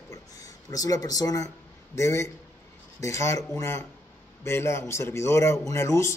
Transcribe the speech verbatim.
Por, por eso la persona debe dejar una vela, un servidora, una luz